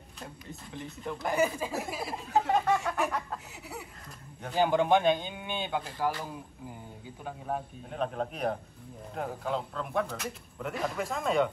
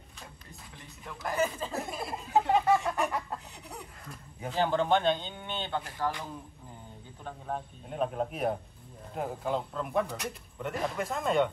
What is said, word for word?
beli situ plastik. Ya, yang perempuan yang ini pakai kalung nih, gitu laki-laki. Ini laki-laki ya? Iya. Udah, kalau perempuan berarti berarti hadapnya sama ya?